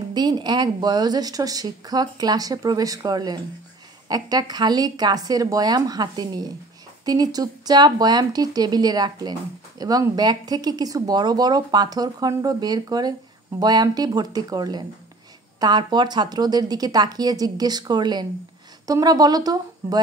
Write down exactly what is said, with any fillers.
একদিন এক বয়োজ্যেষ্ঠ শিক্ষক ক্লাসে প্রবেশ করলেন একটা খালি কাচের বয়াম হাতে নিয়ে। তিনি চুপচাপ বয়ামটি টেবিলে রাখলেন এবং ব্যাগ থেকে কিছু বড় বড় পাথরখণ্ড বের করে বয়ামটি ভর্তি করলেন। তারপর ছাত্রদের দিকে তাকিয়ে জিজ্ঞেস করলেন, তোমরা বলো তো